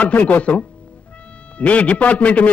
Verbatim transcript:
అర్థం కోసం నీ డిపార్ట్మెంట్